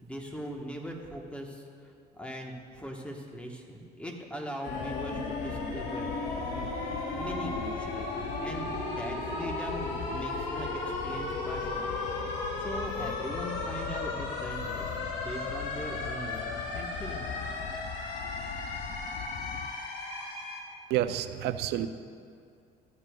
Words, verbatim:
They show naval focus and forces relation. It allows viewers to discover meaning naturally, and that freedom makes the experience personal. So everyone find out different based on their own life and feelings. Yes, absolutely.